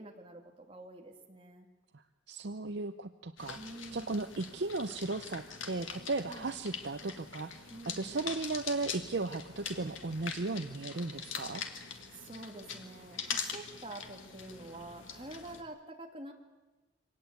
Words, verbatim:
なくなることが多いですね。そういうことか。じゃあこの息の白さって例えば走った後とか、あと喋りながら息を吐く時でも同じように見えるんですか？そうですね。走った後っていうのは体があったかくなっ